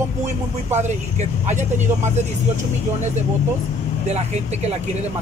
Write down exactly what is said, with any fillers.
Muy, muy, muy padre y que haya tenido más de dieciocho millones de votos de la gente que la quiere demasiado.